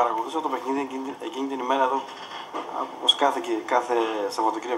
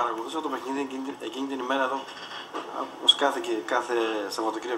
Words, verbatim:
Παρακολουθούσα το παιχνίδι εκείνη την ημέρα εδώ, ως κάθε, κάθε Σαββατοκύριακο.